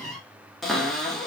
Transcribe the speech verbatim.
(no speech)